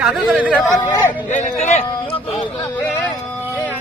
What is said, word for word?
ಅದೇ